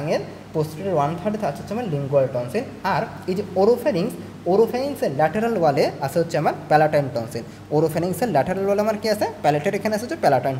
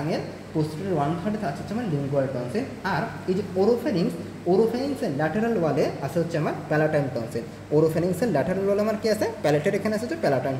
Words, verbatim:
এর posterior one থার্ডে আছে হচ্ছে আমার লিঙ্গুয়াল টনসিল। আর এই যে ওরোফ্যারিংস, ওরোফ্যারিংসের ল্যাটারাল ওয়ালে আছে হচ্ছে আমার প্যালাটাইন টনসিল। ওরোফ্যারিংসের ল্যাটারাল ওয়ালে আমার কি আছে প্যালেটের, এখানে আছে হচ্ছে প্যালাটাইন